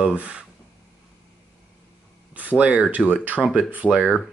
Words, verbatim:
of flair to it, trumpet flair.